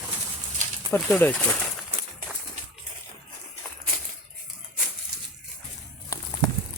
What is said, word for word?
പുറത്തോട്ട് വെച്ചോ.